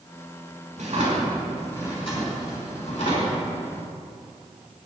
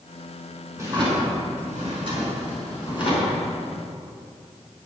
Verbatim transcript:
(no speech)